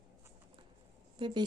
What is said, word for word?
Bebê